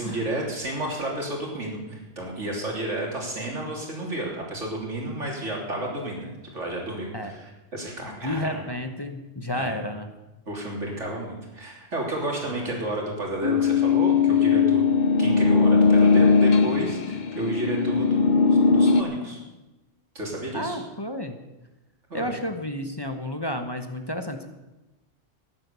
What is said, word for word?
direto sem mostrar a pessoa dormindo. Então ia só direto, a cena você não via a pessoa dormindo, mas já tava dormindo, né? Tipo, ela já dormiu. É. Aí você ficava, De cara, repente, já era, né? o filme brincava muito. É, o que eu gosto também que é do Hora do Pesadelo, que você falou, que é o diretor, quem criou Hora do Pesadelo, depois foi o diretor dos, dos Pânicos. Você sabia Ah, disso? foi. Eu acho que Foi. eu vi isso em algum lugar, mas muito interessante.